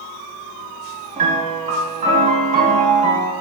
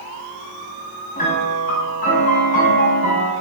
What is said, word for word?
(no speech)